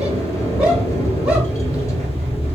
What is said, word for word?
(no speech)